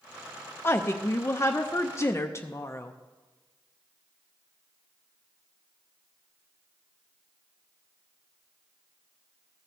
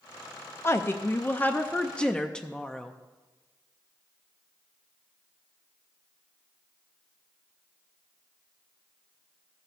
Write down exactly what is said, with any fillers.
I think we will have her for dinner tomorrow.